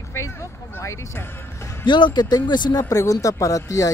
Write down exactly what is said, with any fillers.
Facebook como Iris Chef. Yo lo que tengo es una pregunta para ti,